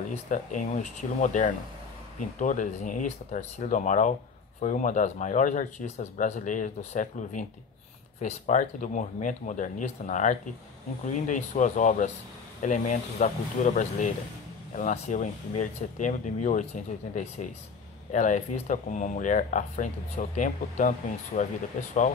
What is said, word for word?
Em um estilo moderno. Pintora e desenhista, Tarsila do Amaral foi uma das maiores artistas brasileiras do século vinte. Fez parte do movimento modernista na arte, incluindo em suas obras elementos da cultura brasileira. Ela nasceu em primeiro de setembro de mil oitocentos e oitenta e seis. Ela é vista como uma mulher à frente do seu tempo, tanto em sua vida pessoal